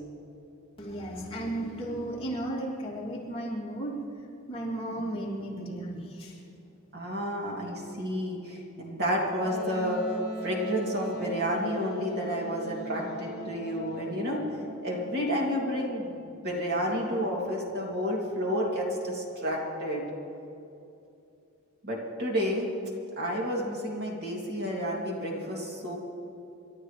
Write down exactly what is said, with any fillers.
Yes, and to you know like elevate my mood, my mom made me biryani. Ah, I see. And that was the fragrance of biryani only that I was attracted to you. And you know, every time you bring biryani to office, the whole floor gets distracted. But today, I was missing my desi Haryani breakfast soup.